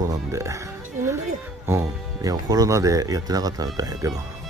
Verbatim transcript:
そうなんで、うん、いやコロナでやってなかったみたいやけど。